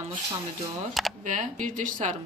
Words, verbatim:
pomidor və bir diş sarımsaq.